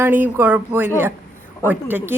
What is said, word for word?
ആണെങ്കിൽ കുഴപ്പമില്ല. ഒറ്റയ്ക്ക്